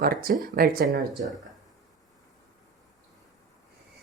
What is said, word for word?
കുറച്ച് വെളിച്ചെണ്ണ ഒഴിച്ച് കൊടുക്കാം.